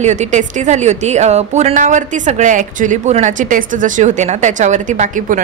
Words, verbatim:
होती, टेस्टी झाली होती. पूर्णावरती सगळे ॲक्च्युली पूर्णाची टेस्ट जशी होते ना त्याच्यावरती बाकी पुरण